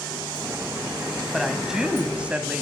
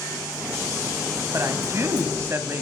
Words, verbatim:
But I do, said Lady